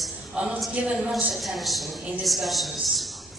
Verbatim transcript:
are not given much attention in discussions.